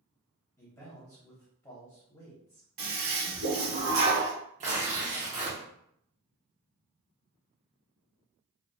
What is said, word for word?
A balance with false weights.